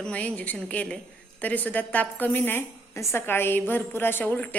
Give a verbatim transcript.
मग इंजेक्शन केले तरी सुद्धा ताप कमी नाही. सकाळी भरपूर अशा उलट्या